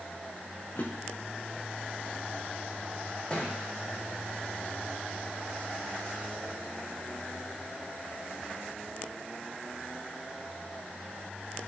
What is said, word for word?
(no speech)